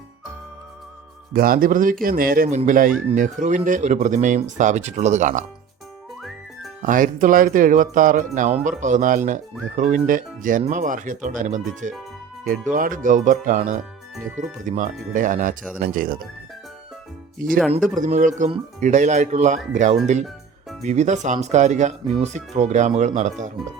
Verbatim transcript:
ഗാന്ധി പ്രതിമയ്ക്ക് നേരെ മുൻപിലായി നെഹ്റുവിൻ്റെ ഒരു പ്രതിമയും സ്ഥാപിച്ചിട്ടുള്ളത് കാണാം. ആയിരത്തി തൊള്ളായിരത്തി എഴുപത്തി ആറ് നവംബർ പതിനാലിന് നെഹ്റുവിൻ്റെ ജന്മവാർഷികത്തോടനുബന്ധിച്ച് എഡ്വാർഡ് ഗൗബർട്ടാണ് നെഹ്റു പ്രതിമ ഇവിടെ അനാച്ഛാദനം ചെയ്തത്. ഈ രണ്ട് പ്രതിമകൾക്കും ഇടയിലായിട്ടുള്ള ഗ്രൗണ്ടിൽ വിവിധ സാംസ്കാരിക മ്യൂസിക് പ്രോഗ്രാമുകൾ നടത്താറുണ്ട്.